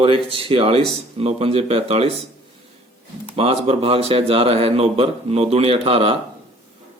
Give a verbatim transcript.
और एक छियालीस, नौ पंजे पैतालीस, पांच बार भाग शायद जा रहा है, नौ बार, नौ दूनी अठारह,